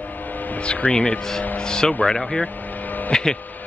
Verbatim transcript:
The screen, it's so bright out here.